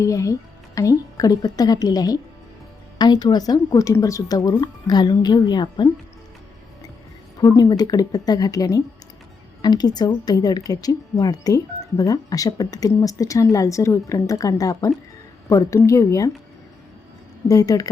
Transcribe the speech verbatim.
आहे आणि कढीपत्ता घातलेला आहे आणि थोडासा कोथिंबीरसुद्धा वरून घालून घेऊया आपण. फोडणीमध्ये कढीपत्ता घातल्याने आणखी चव दही तडक्याची वाढते. बघा अशा पद्धतीने मस्त छान लालसर होईपर्यंत कांदा आपण परतून घेऊया. दही तडका